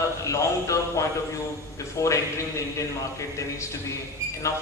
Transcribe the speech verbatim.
long-term point of view, before entering the Indian market, there needs to be enough